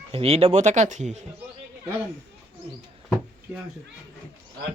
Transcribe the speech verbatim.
એ ડબ્બો તો ક્યાંથી